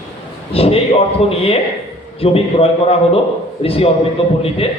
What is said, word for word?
সেই অর্থ নিয়ে জমি ক্রয় করা হলো ঋষি অরবিন্দ পল্লীতে।